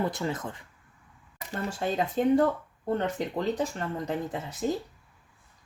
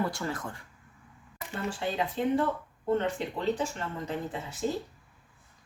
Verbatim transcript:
mucho mejor. Vamos a ir haciendo unos circulitos, unas montañitas así.